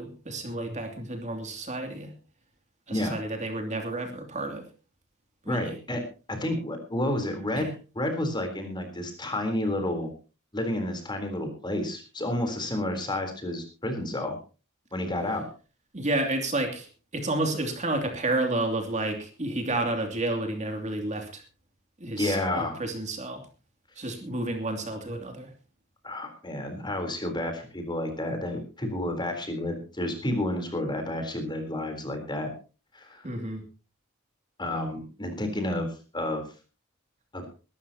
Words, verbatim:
assimilate back into normal society, a yeah. society that they were never ever a part of. Really. Right. And I think what what was it? Red Red was like in like this tiny little living in this tiny little place. It's almost a similar size to his prison cell when he got out. Yeah, it's like it's almost it was kind of like a parallel of like he got out of jail, but he never really left his yeah. prison cell. It's just moving one cell to another. Oh man, I always feel bad for people like that. That people who have actually lived. There's people in this world that have actually lived lives like that. Mm-hmm. Um, and thinking of of of